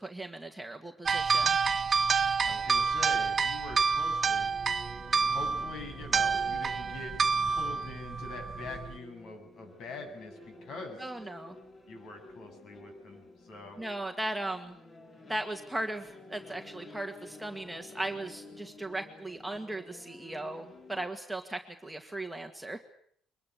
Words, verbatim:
put him in a terrible position. I was gonna say, if you were close, hopefully, you know, you didn't get pulled into that vacuum of, of badness because Oh no. you worked closely with them. So No, that um that was part of that's actually part of the scumminess. I was just directly under the C E O, but I was still technically a freelancer.